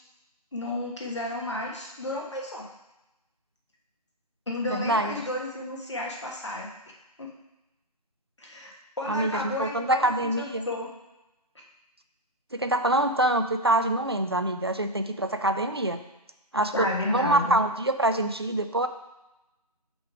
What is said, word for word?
não quiseram mais, durou um mês só. Não deu Verdade. nem para os dois iniciais passarem. Quando Amiga, acabou, voltando da academia. Você quem tá falando tanto e tá agindo menos, amiga. A gente tem que ir pra essa academia. Acho que ah, é vamos marcar um dia pra gente ir depois.